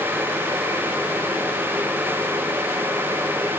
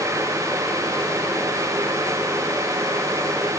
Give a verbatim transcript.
(no speech)